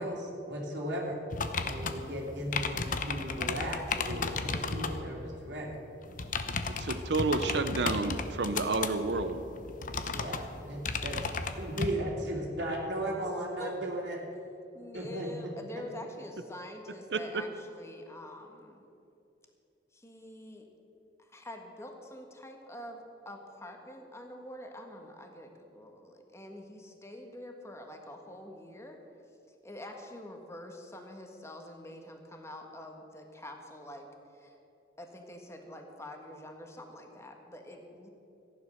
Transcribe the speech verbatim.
whatsoever. Get in there to relax. It's a total shutdown from the outer world. Yeah, it's not normal. I'm not doing it. Yeah, there was actually a scientist that actually um, he had built some type of apartment underwater. I don't know. I gotta Google it. And he stayed there for like a whole year. It actually reversed some of his cells and made him come out of the capsule like, I think they said like five years younger, something like that. But it